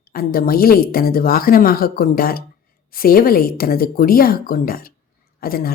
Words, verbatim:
அந்த மயிலை தனது வாகனமாக கொண்டார், சேவலை தனது கொடியாக கொண்டார். அதன்